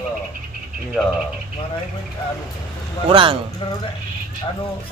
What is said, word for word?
Iya. Mana iku anu kurang. Anu